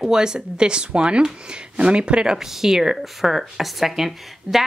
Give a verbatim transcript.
was this one. And let me put it up here for a second. That